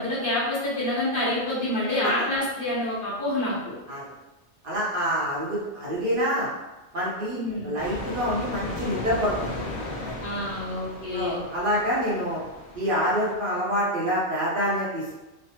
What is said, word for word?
అందులో గ్యాప్ వస్తే తినదంతా అరిగిపోద్ది మళ్ళీ ఆకలేస్తుంది అనే ఒక అపోహ నాకు. అది. అలా ఆ అరుగు అరిగినా మనకి హ్మ్. లైట్‌గా ఉండి మంచి నిద్ర పడుతుంది. ఆ! ఓకే. సో, అలాగా నేను ఈ ఆరోగ్య అలవాటు ఇలా ప్రాధాన్యత ఇస్తున్నాను.